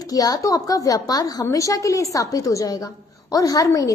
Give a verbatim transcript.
किया तो आपका व्यापार हमेशा के लिए स्थापित हो जाएगा और हर महीने